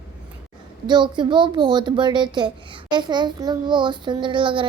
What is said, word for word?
जो कि वो बहुत बड़े थे। देखने में बहुत सुंदर लग रहे